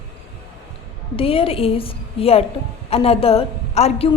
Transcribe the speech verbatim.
There is yet another argument